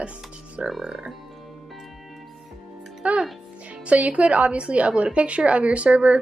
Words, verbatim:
test server. Ah. So you could obviously upload a picture of your server